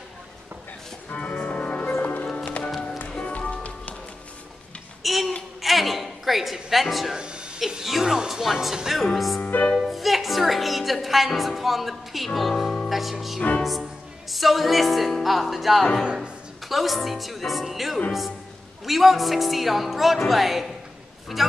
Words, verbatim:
In any great adventure, if you don't want to lose, victory depends upon the people that you choose. So listen, Arthur Darwin, closely to this news. We won't succeed on Broadway